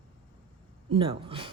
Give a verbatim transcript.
No.